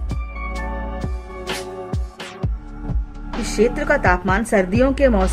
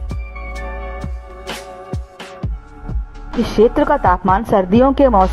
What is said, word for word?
इस क्षेत्र का तापमान सर्दियों के मौसम